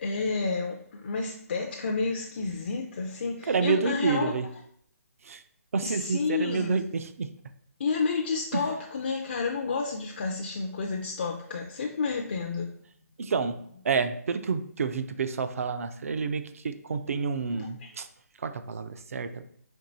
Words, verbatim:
É uma estética meio esquisita, assim. Cara, é meio E na doideira, real, velho. Pra ser sincero, é meio sim. doideira. E é meio distópico, né, cara? Eu não gosto de ficar assistindo coisa distópica. Sempre me arrependo. Então, é, pelo que eu, que eu vi que o pessoal fala na série, ele meio que que contém um. Qual que é a palavra certa?